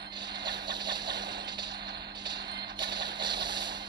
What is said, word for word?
(no speech)